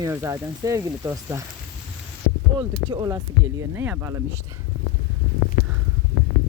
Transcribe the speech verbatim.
Zaten sevgili dostlar. Oldukça olası geliyor. Ne yapalım işte.